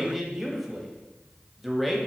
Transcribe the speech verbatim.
It beautifully. The rate